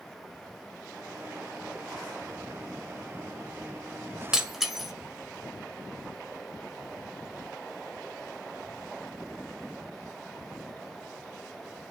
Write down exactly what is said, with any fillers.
(no speech)